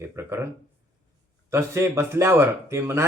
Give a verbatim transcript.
हे प्रकरण. तसे बसल्यावर ते म्हणाले,